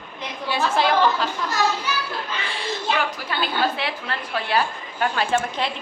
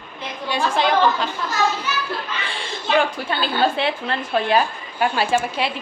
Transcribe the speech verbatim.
Jetzt sei auch noch. Bro, tu kann ich was sehen, tu nan ich heute. Sag mal, ich habe keine